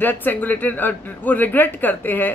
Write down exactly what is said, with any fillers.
रेस्ट्रेंगुलेटेड, वो रिग्रेट करते हैं